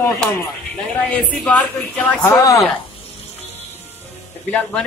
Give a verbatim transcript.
लग रहा है एसी बाहर चला फिलहाल